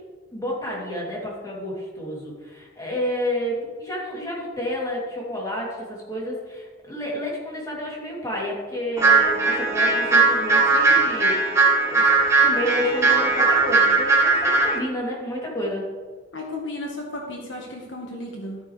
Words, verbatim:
botaria, né, pra ficar gostoso. É, já, já Nutella, chocolate, essas coisas. Le, leite condensado eu acho meio paia, porque você pode comer leite condensado com qualquer coisa. Porque combina, né, com muita coisa. Aí combina, só com a pizza eu acho que ele fica muito líquido.